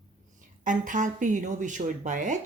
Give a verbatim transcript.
Enthalpy, you know, we show it by H.